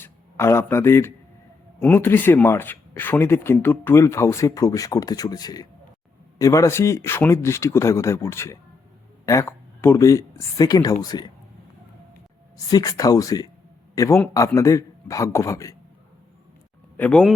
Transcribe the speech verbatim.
আর আপনাদের উনত্রিশে মার্চ শনিদেব কিন্তু টুয়েলভ হাউসে প্রবেশ করতে চলেছে। এবার আসি শনির দৃষ্টি কোথায় কোথায় পড়ছে। এক পড়বে সেকেন্ড হাউসে, সিক্সথ হাউসে এবং আপনাদের ভাগ্যভাবে, এবং